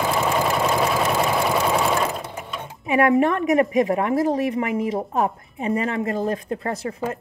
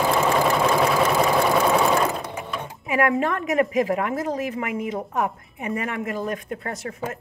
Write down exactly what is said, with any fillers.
And I'm not going to pivot. I'm going to leave my needle up, and then I'm going to lift the presser foot